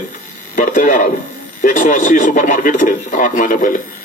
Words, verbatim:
बढ़ते जा रहा है। एक सौ अस्सी सुपर मार्केट थे आठ महीने पहले।